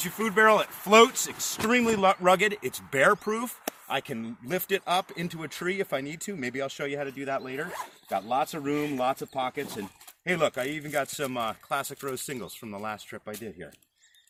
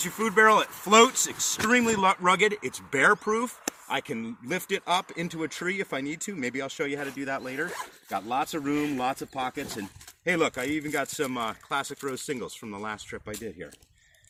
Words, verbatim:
Food barrel, it floats, extremely rugged, it's bear proof. I can lift it up into a tree if I need to. Maybe I'll show you how to do that later. Got lots of room, lots of pockets, and hey look, I even got some uh, Classic Rose singles from the last trip I did here.